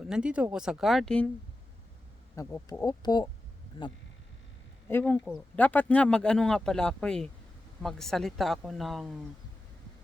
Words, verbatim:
Nandito ako sa garden, nag-upo-upo, nag ewan ko. Dapat nga mag-ano nga pala ako eh. Magsalita ako ng